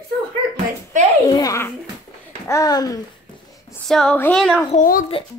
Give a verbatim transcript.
So hurt my face. Yeah. Um. So Hannah, hold